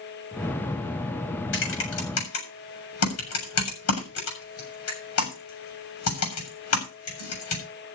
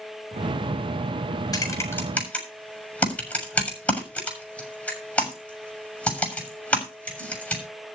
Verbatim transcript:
(no speech)